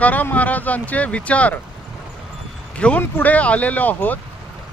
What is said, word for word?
तुकाराम महाराजांचे विचार घेऊन पुढे आलेलो आहोत.